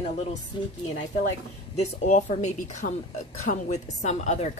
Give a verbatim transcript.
a little sneaky, and I feel like this offer may become come with some other